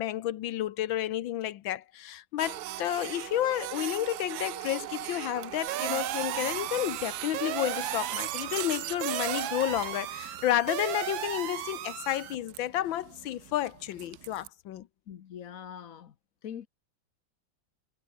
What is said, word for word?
bank would be looted or anything like that. But uh, if you are willing to take that risk, if you have that, you know, thinker, you can definitely go into stock market. It will make your money grow longer. Rather than that, you can invest in S I Ps that are much safer actually, if you ask me. Yeah. Think